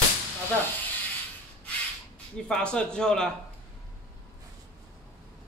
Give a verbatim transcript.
打蛋，一发射之后呢，